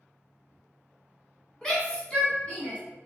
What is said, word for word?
Mister Venus